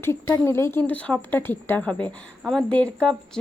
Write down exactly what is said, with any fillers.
ঠিকঠাক নিলেই কিন্তু সবটা ঠিকঠাক হবে। আমার দেড় কাপ